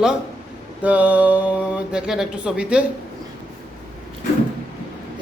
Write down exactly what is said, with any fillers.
তো দেখেন একটু ছবিতে